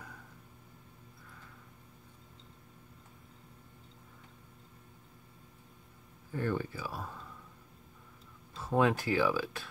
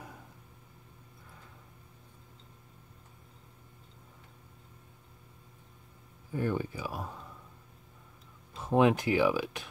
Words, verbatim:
There we go. Plenty of it.